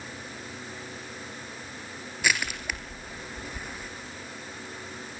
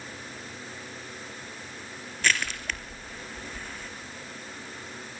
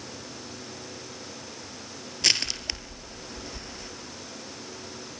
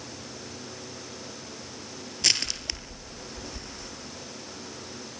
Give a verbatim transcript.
(no speech)